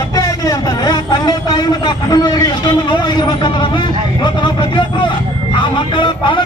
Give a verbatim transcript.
ಅಷ್ಟೇ ಅಂತಂದ್ರೆ ತಂದೆ ತಾಯಿ ಮತ್ತು ಆ ಕುಟುಂಬಗಳಿಗೆ ಎಷ್ಟೊಂದು ನೋವಾಗಿರ್ಬೇಕನ್ನೋದನ್ನ ಇವತ್ತು ನಾವು ಪ್ರತಿಯೊಬ್ಬರು ಆ ಮಕ್ಕಳ ಪಾಲಕ